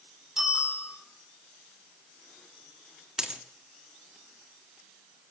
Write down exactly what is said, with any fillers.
(no speech)